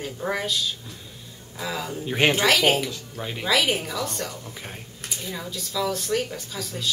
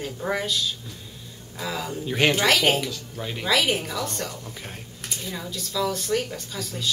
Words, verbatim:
a brush. Um, Your hands writing, are full writing. Writing also. Oh, okay. You know, just fall asleep. I was constantly